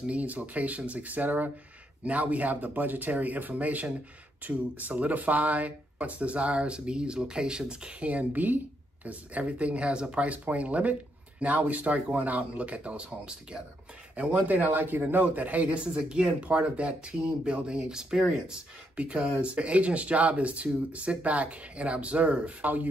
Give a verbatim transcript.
needs, locations, et cetera. Now we have the budgetary information to solidify what desires, needs, locations can be, because everything has a price point limit. Now we start going out and look at those homes together. And one thing I'd like you to note that, hey, this is again part of that team building experience, because the agent's job is to sit back and observe how you